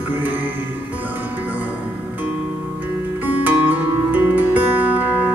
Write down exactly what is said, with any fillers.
great unknown.